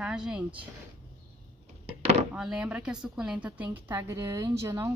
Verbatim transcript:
tá, gente? Ó, lembra que a suculenta tem que estar grande, eu não